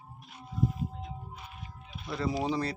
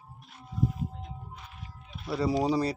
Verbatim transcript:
ഒരു മൂന്ന് മീറ്റർ